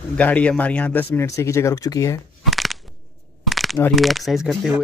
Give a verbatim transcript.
गाड़ी हमारे यहाँ दस मिनट से की जगह रुक चुकी है और ये एक्सरसाइज करते हुए